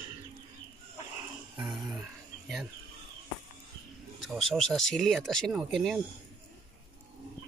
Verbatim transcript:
Uh, yan. Sausaw sa sili at asin, okay na yan.